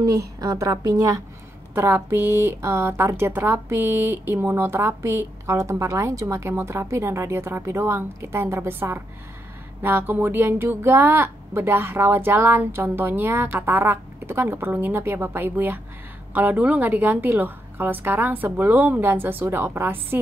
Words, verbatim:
nih uh, terapinya, terapi uh, target terapi, imunoterapi. Kalau tempat lain cuma kemoterapi dan radioterapi doang, kita yang terbesar. Nah, kemudian juga bedah rawat jalan, contohnya katarak, itu kan gak perlu nginep ya Bapak Ibu ya. Kalau dulu nggak diganti loh, kalau sekarang sebelum dan sesudah operasi